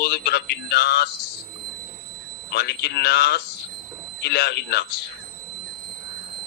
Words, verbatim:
A'udzu birabbin nas, malikin nas, ilahin nas.